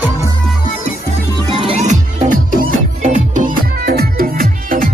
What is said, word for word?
(no speech)